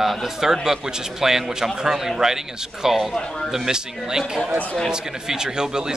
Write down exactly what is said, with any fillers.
Uh, the third book, which is planned, which I'm currently writing, is called The Missing Link. It's going to feature hillbillies